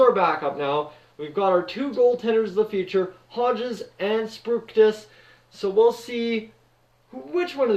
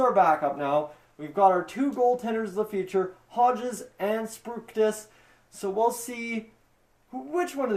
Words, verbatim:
Our backup now. We've got our two goaltenders of the future, Hodges and Spruktis. So we'll see which one of